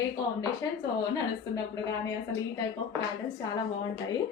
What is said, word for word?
Combination. So నడుస్తున్నప్పుడు కానీ అసలు ఈ టైప్ ఆఫ్ ప్యాటర్న్స్ చాలా బాగుంటాయి.